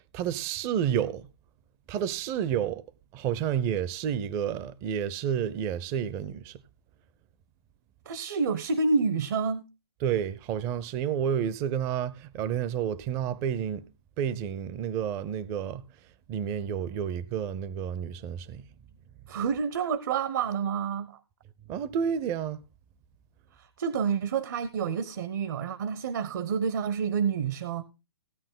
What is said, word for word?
他的室友，他的室友好像也是一个，也是也是一个女生。他室友是个女生。对，好像是因为我有一次跟他聊天的时候，我听到他背景背景那个那个里面有有一个那个女生的声音。不是这么抓马的吗？啊，对的呀。就等于说他有一个前女友，然后他现在合作对象是一个女生。